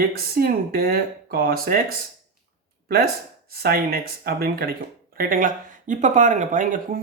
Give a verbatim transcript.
X into cos X plus sine x அப்படின்னு கிடைக்கும். ரைட்டுங்களா? இப்போ பாருங்கப்பா, இங்கே